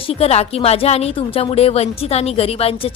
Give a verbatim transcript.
शिकरा की माझ्या आणि तुमच्यामुळे वंचित आणि गरिबांच्या